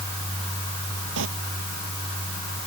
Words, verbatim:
(no speech)